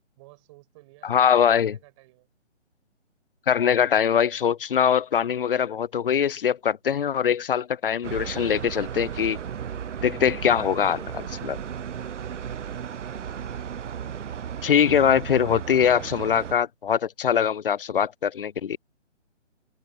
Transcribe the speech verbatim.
बहुत सोच तो लिया, हाँ अब भाई, करने का टाइम है। करने का टाइम भाई, सोचना और प्लानिंग वगैरह बहुत हो गई है, इसलिए अब करते हैं और एक साल का टाइम ड्यूरेशन लेके चलते हैं कि देखते हैं क्या होगा असल। ठीक है भाई, फिर होती है आपसे मुलाकात, बहुत अच्छा लगा मुझे आपसे बात करने के लिए।